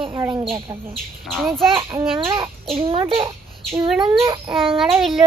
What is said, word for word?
എവിടെയെങ്കിലുമൊക്കെ പോകും. എന്നുവെച്ചാൽ ഞങ്ങൾ ഇങ്ങോട്ട് ഇവിടുന്ന് ഞങ്ങളുടെ വില്ലോട്ട്